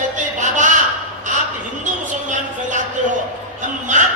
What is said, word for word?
कहते बाबा आप हिंदू मुसलमान फैलाते हो, हम